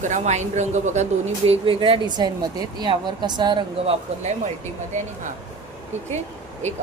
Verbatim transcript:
करा. वाईन रंग बघा दोन्ही वेगवेगळ्या डिझाईनमध्ये. यावर कसा रंग वापरलाय मल्टीमध्ये आणि हा ठीक आहे. एक